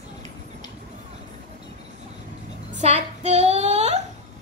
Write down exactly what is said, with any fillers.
Satu.